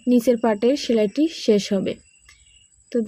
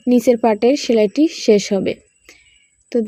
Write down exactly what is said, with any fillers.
নিচের পাটের সেলাইটি শেষ হবে। তো